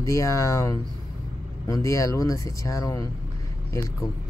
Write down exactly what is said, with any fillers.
Un día, un día lunes echaron el